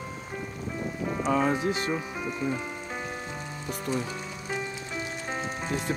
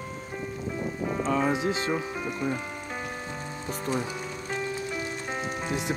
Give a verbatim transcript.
А здесь все такое пустое. Если